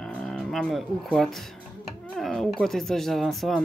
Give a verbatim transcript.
Mamy układ. Układ jest dość zaawansowany.